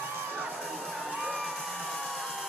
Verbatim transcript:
(no speech)